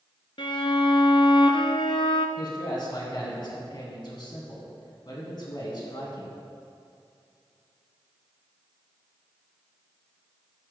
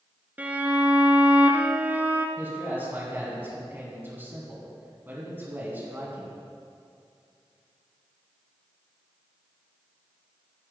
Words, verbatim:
His dress like that of his companions was simple, but in its way striking.